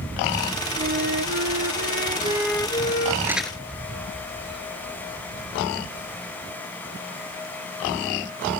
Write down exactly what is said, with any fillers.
Um, um, um.